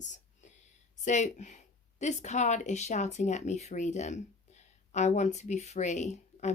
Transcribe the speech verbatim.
Wands. So this card is shouting at me freedom. I want to be free. I'm